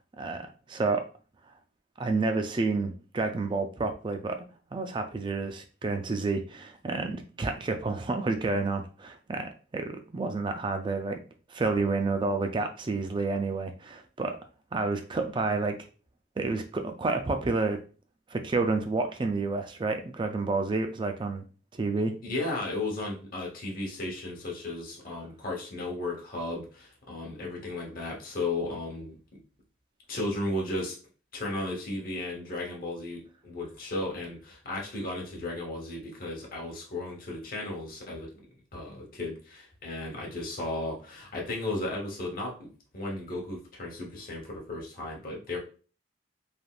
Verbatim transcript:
Uh, so I'd never seen Dragon Ball properly, but I was happy to just go into Z and catch up on what was going on. Uh, it wasn't that hard. They like fill you in with all the gaps easily anyway. But I was cut by like it was quite a popular for children to watch in the U S, right? Dragon Ball Z. It was like on T V. Yeah, it was on uh, T V stations such as um, Cartoon Network, Hub, um, everything like that. So um, children will just turn on the T V and Dragon Ball Z would show. And I actually got into Dragon Ball Z because I was scrolling through the channels as a uh, kid, and I just saw. I think it was the episode not when Goku turned Super Saiyan for the first time, but there